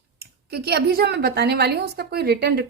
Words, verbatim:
क्योंकि अभी जो मैं बताने वाली हूँ उसका कोई रिटर्न